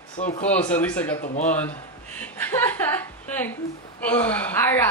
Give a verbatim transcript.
So close, at least I got the one. Thanks. I got